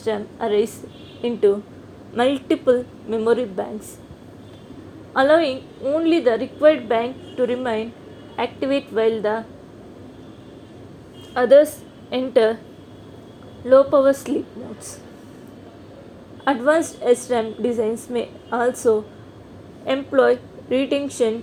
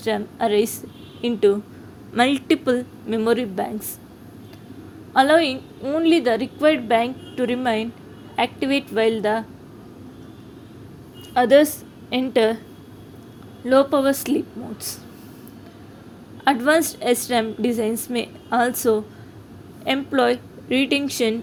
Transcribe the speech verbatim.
system arrays into multiple memory banks, allowing only the required bank to remain activate while the others enter low power sleep modes. Advanced S RAM designs may also employ retention